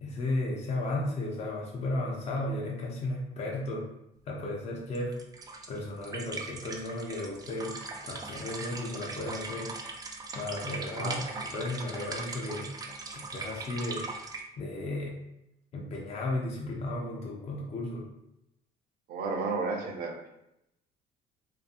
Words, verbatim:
ese, ese avance, o sea, va súper avanzado, ya eres casi un experto, o sea, puedes ser chef personal de cualquier persona que le guste cualquier receta y se la puedes hacer. O sea, de verdad, puedes saber mucho que estés así de, de empeñado y disciplinado con tu, con tu curso. Bueno, hermano, gracias. La,